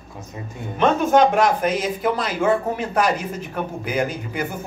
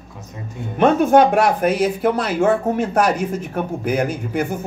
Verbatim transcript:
Com certeza. Manda os abraços aí, esse que é o maior comentarista de Campo Belo, hein? De pessoas